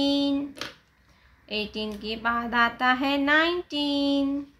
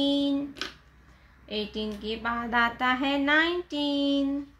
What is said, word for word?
eighteen के बाद आता है नाइनटीन,